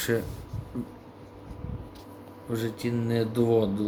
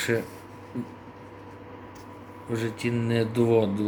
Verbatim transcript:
Ще в житті не доводило.